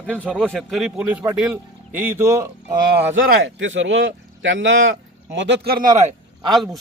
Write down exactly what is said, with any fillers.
सर्व शेतकरी पोलीस पाटील हे इथं हजर आहे, ते सर्व त्यांना मदत करणार आहे। आज